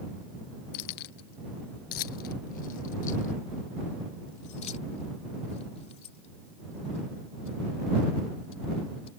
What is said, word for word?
(no speech)